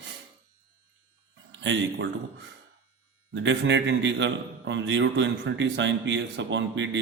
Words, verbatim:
is equal to the definite integral from zero to infinity sin px upon p